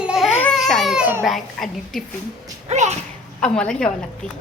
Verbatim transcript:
शाळेची बॅग आणि टिफिन आम्हाला घ्यावं लागते.